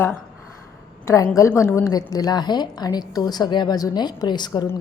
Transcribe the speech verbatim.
triangle बनवून घेतलेला आहे आणि तो सगळ्या बाजूने प्रेस करून